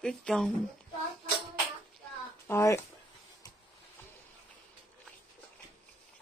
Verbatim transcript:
いっちゃん。はい。